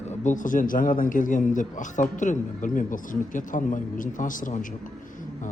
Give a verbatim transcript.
Бұл қыз енді жаңадан келгенмін деп ақталып тұр енді. Мен білмеймін, бұл қызметкер танымаймын, өзін таныстырған жоқ.